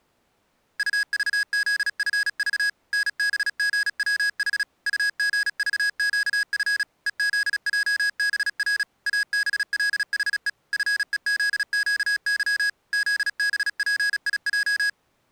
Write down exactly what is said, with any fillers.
(no speech)